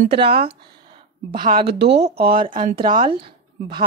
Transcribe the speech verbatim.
अंतरा भाग दो और अंतराल भाग